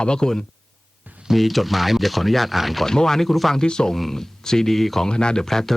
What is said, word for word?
ขอบพระคุณมีจดหมายจะขออนุญาตอ่านก่อนเมื่อวานนี้คุณผู้ฟังที่ส่งซีดีของคณะ The Platter